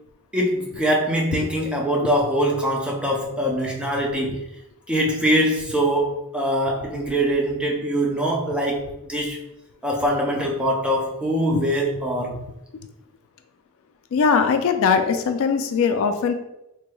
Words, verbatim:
It got me thinking about the whole concept of uh, nationality. It feels so uh, integrated, you know, like this a fundamental part of who, where, are. Yeah, I get that. It's sometimes we are often